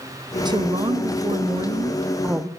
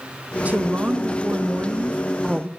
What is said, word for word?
Too long before morning? Oh.